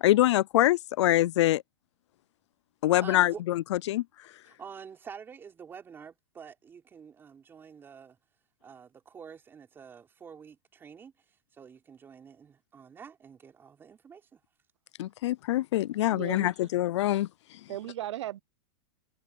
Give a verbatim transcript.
Are you doing a course or is it a webinar? Um, Are you doing coaching? On Saturday is the webinar, but you can um, join the uh, the course, and it's a four-week training, so you can join in on that and get all the information. Okay, perfect. Yeah, we're yeah. gonna have to do a room. And we gotta have